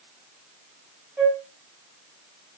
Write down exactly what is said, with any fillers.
(no speech)